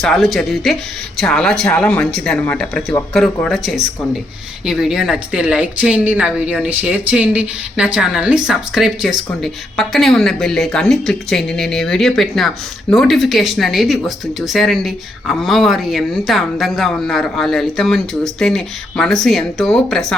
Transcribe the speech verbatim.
సార్లు చదివితే చాలా చాలా మంచిదన్నమాట. ప్రతి ఒక్కరూ కూడా చేసుకోండి. ఈ వీడియో నచ్చితే లైక్ చేయండి, నా వీడియోని షేర్ చేయండి, నా ఛానల్ని సబ్స్క్రైబ్ చేసుకోండి, పక్కనే ఉన్న బెల్ ఐకాన్ని క్లిక్ చేయండి. నేను ఏ వీడియో పెట్టినా నోటిఫికేషన్ అనేది వస్తుంది. చూసారండి అమ్మవారు ఎంత అందంగా ఉన్నారు. ఆ లలితమ్మని చూస్తేనే మనసు ఎంతో ప్రశా